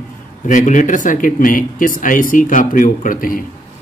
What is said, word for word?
Regulator circuit में किस IC का प्रयोग करते हैं?